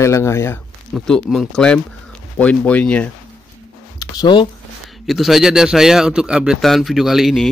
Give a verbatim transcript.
lengah ya, untuk mengklaim poin-poinnya. So, itu saja dari saya untuk updatean video kali ini.